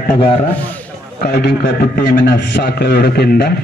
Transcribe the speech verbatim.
Negara Kalgi K P P M N S Saklawada కింద